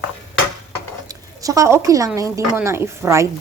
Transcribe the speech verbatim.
Tsaka okay lang na hindi mo na i-fried